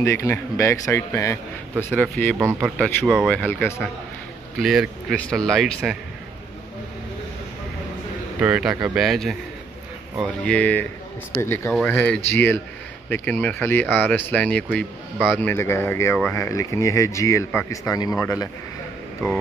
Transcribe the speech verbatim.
देख लें back side पे हैं तो सिर्फ ये बम्पर टच हुआ हुआ है हल्का सा। क्लियर क्रिस्टल लाइट्स हैं, टोयोटा का बैज है और ये इस पे लिखा हुआ है जी एल, लेकिन मेरे ख्याल ये आर एस लाइन ये कोई बाद में लगाया गया हुआ है, लेकिन ये है जी एल, पाकिस्तानी मॉडल है। तो